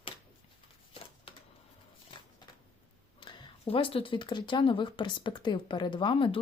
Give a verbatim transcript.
У вас тут відкриття нових перспектив перед вами.